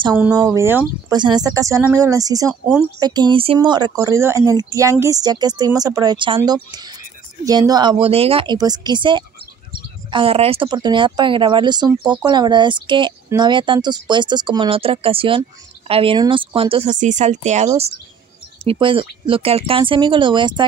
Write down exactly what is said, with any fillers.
a un nuevo video. Pues en esta ocasión, amigos, les hice un pequeñísimo recorrido en el tianguis, ya que estuvimos aprovechando yendo a bodega y pues quise agarrar esta oportunidad para grabarles un poco. La verdad es que no había tantos puestos como en otra ocasión, habían unos cuantos así salteados y pues lo que alcance, amigos, les voy a estar